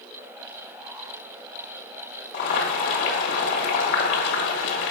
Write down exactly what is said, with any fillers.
(no speech)